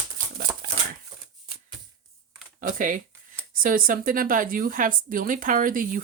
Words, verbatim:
About power. Okay. So it's something about you have the only power that you